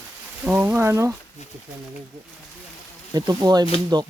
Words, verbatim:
Oo nga, no? Ito po ay bundok.